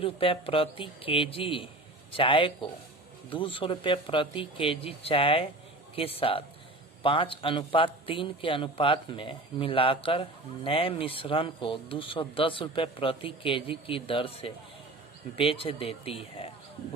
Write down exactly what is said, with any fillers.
रुपया प्रति केजी चाय को दो सौ रुपया प्रति केजी चाय के साथ पाँच अनुपात तीन के अनुपात में मिलाकर नए मिश्रण को दो सौ दस रुपये प्रति केजी की दर से बेच देती है।